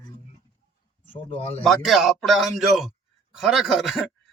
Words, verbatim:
બાકી આપણે આમ જો ખરેખર